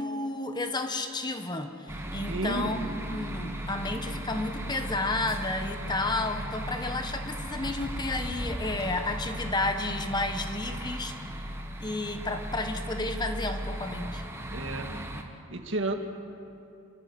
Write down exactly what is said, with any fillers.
exaustiva. Então, hum. a mente fica muito pesada e tal. Então, para relaxar, precisa mesmo ter aí é, atividades mais livres e para a gente poder esvaziar um pouco a mente. É. E tirando...